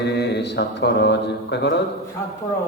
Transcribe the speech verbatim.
সাত ফরজ, কয় ফরজ? সাত ফরজ।